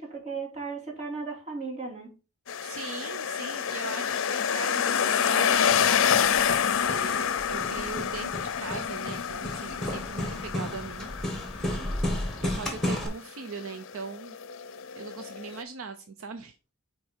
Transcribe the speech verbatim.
É porque tor- se torna da família, né? Sim, sim, eu acho que eu dentro de casa, né? Assim, sempre muito pegado a mim. Pode ter como filho, né? Então, eu não consigo nem imaginar, assim, sabe?